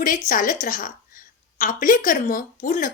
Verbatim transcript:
पुढे चालत राहा. आपले कर्म पूर्ण